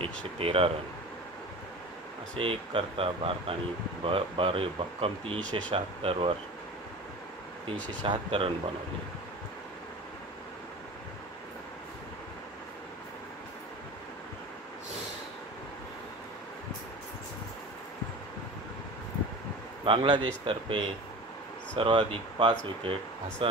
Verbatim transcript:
एकशे तेरा रन असे एक करता भारताने ब बरे भक्कम तीनशे शहात्तरवर तीनशे शहात्तर रन बनवले. बांगलादेशतर्फे सर्वाधिक पाच विकेट हसन